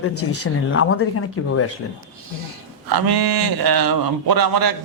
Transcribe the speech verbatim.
চিকিৎসা নিলেন, আমাদের এখানে কিভাবে আসলেন? আমি পরে আমার এক